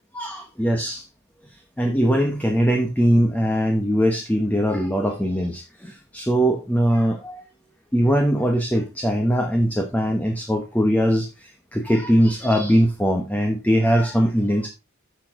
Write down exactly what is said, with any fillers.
Yes, and even in Canadian team and U S team, there are a lot of Indians. So uh, even what you say, China and Japan and South Korea's cricket teams are being formed, and they have some Indians